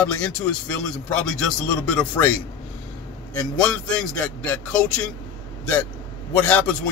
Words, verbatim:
probably into his feelings and probably just a little bit afraid. And one of the things that, that coaching, that what happens when